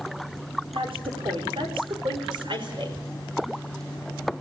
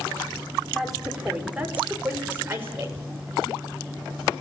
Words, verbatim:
That's the thing. That's the thing precisely.